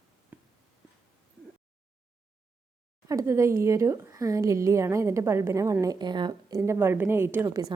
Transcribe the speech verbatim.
അടുത്തത് ഈ ഒരു ലില്ലിയാണ്. ഇതിൻ്റെ ബൾബിന് വൺ ഇതിൻ്റെ ബൾബിന് എയ്റ്റി റുപ്പീസാണ്.